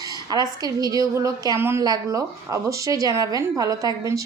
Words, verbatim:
আর আজকের ভিডিওগুলো কেমন লাগলো অবশ্যই জানাবেন। ভালো থাকবেন।